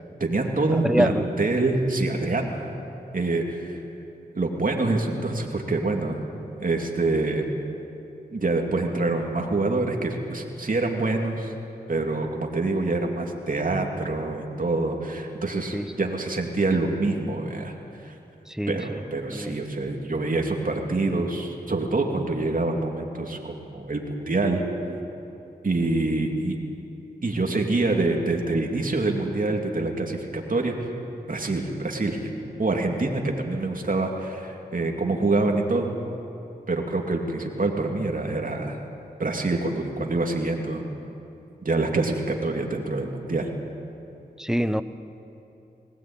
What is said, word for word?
Tenía todo, el Adriana. hotel, sí, Adriana. Eh, los buenos en su entonces, porque bueno, este, ya después entraron más jugadores que s- sí eran buenos, pero como te digo, ya era más teatro y todo. Entonces Sí, ya no se sentía lo mismo, ¿vea? sí, Pero, sí, pero sí, o sea, yo veía esos partidos, sobre todo cuando llegaban momentos como el Mundial, y, y- y yo seguía de- desde el inicio del Mundial, desde la clasificatoria, Brasil, Brasil, o Argentina, que también me gustaba eh, cómo jugaban y todo, pero creo que el principal para mí era, era Brasil cuando, cuando iba siguiendo ya las clasificatorias dentro del Mundial. sí, no.